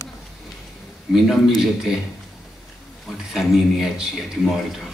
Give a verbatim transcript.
Μην νομίζετε ότι θα μείνει έτσι ατιμόρυτος.